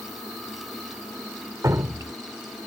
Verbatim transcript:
(no speech)